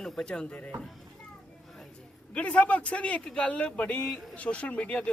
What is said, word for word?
ਨੂੰ ਪਹੁੰਚਾਉਂਦੇ ਰਹੇ ਨੇ। ਹਾਂਜੀ ਗੜੀ ਸਾਹਿਬ, ਅਕਸਰ ਹੀ ਇੱਕ ਗੱਲ ਬੜੀ ਸੋਸ਼ਲ ਮੀਡੀਆ